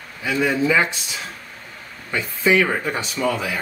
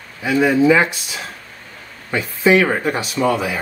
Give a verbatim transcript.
And then next, my favorite, look how small they are.